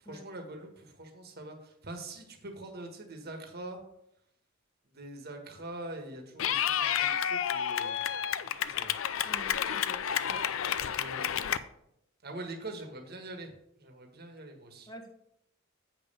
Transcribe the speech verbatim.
Franchement, la Guadeloupe, franchement, ça va. Enfin, si tu peux prendre, tu sais, des acras, des acras, et il y a toujours des Ah ouais, l'Écosse, j'aimerais bien y aller. J'aimerais bien y aller, moi aussi. Ouais.